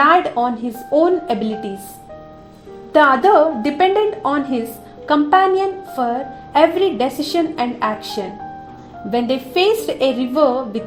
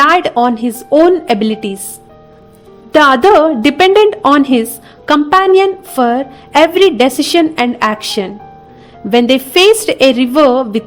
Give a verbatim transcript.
relied on his own abilities. The other depended on his companion for every decision and action. When they faced a river with